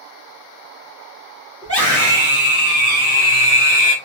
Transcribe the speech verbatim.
(no speech)